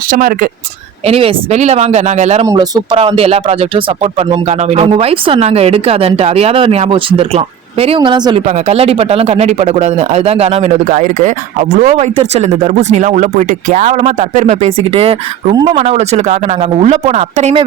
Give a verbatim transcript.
கஷ்டமாக இருக்குது. எனிவேஸ் வெளியில் வாங்க, நாங்கள் எல்லாரும் உங்களை சூப்பராக வந்து எல்லா ப்ராஜெக்ட்டும் சப்போர்ட் பண்ணுவோம். காணோம் அவங்க வைஃப் சொன்னாங்க எடுக்காதன்ட்டு, அதையாவது ஒரு ஞாபகம் வச்சுருந்துருக்கலாம். பெரியவங்கலாம் சொல்லிப்பாங்க கல்லடி பட்டாலும் கண்ணடி படக்கூடாதுன்னு. அதுதான் கானா வினோதுக்கு ஆயிருக்கு. அவ்வளோ வைத்தறிச்சல், இந்த தர்பூசணிலாம் உள்ளே போயிட்டு கேவலமாக தற்பெருமை பேசிக்கிட்டு ரொம்ப மன உளைச்சலுக்காக நாங்கள் அங்கே உள்ளே போன அத்தனையுமே